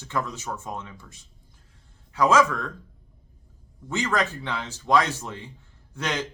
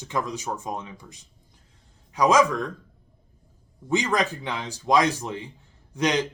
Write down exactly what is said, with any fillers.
to cover the shortfall in I M P E R S. However, we recognized wisely that